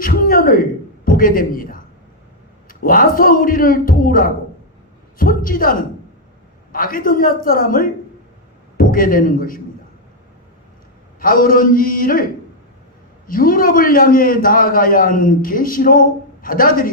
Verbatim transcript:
청년을 보게 됩니다. 와서 우리를 도우라고 손짓하는 마게도냐 사람을 보게 되는 것입니다. 바울은 이 일을 유럽을 향해 나아가야 하는 계시로 받아들이고